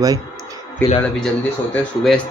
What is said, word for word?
भाई फिलहाल अभी जल्दी सोते हैं, सुबह